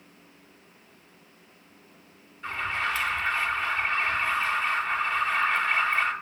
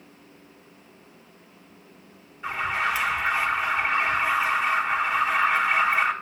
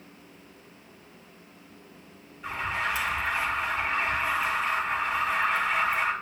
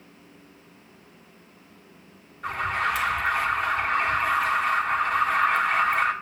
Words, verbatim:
(no speech)